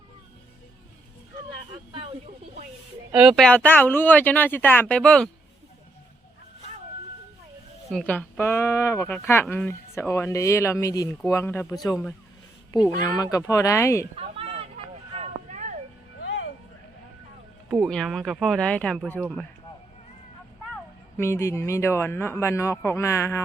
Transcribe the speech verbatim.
เออไปเอาเต้าลูกเอ้ยจะน้อยสิตามไปเบิ้งนี่ก็ป้าบักขังสะออนเด้เรามีดินกว้างท่านผู้ชมเลยปลูกอย่างมันก็พอได้ปลูกอย่างมันก็พอได้ท่านผู้ชมเลยมีดินมีดอนเนาะบ้านนอกของนาเฮา